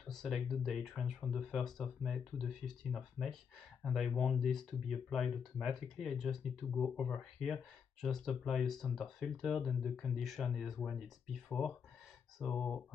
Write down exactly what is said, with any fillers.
to select the date range from the first of May to the fifteenth of May, and I want this to be applied automatically. I just need to go over here, just apply a standard filter, then the condition is when it's before. So